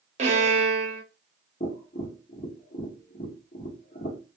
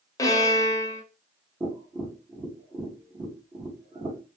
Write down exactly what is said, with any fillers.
(no speech)